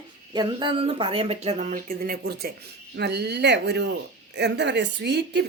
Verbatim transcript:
എന്താണെന്നൊന്നും പറയാൻ പറ്റില്ല നമ്മൾക്ക് ഇതിനെക്കുറിച്ച്. നല്ല ഒരു എന്താ പറയുക, സ്വീറ്റ്